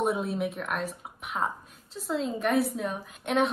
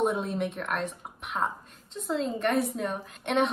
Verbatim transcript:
literally make your eyes pop, just so you guys know. And I